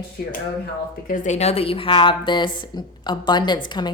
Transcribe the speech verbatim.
to your own health, because they know that you have this abundance coming